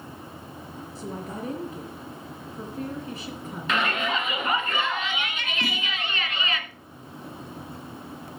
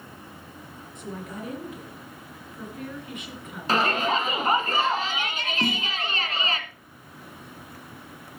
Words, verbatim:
So I got in again, for fear he should come.